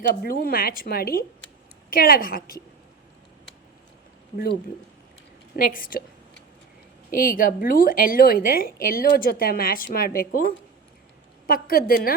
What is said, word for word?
ಈಗ blue match ಮಾಡಿ ಕೆಳಗೆ ಹಾಕಿ, ಬ್ಲೂ ಬ್ಲೂ. ನೆಕ್ಸ್ಟ್ ಈಗ ಬ್ಲೂ ಎಲ್ಲೋ ಇದೆ, ಎಲ್ಲೋ ಜೊತೆ ಮ್ಯಾಚ್ ಮಾಡಬೇಕು. ಪಕ್ಕದನ್ನು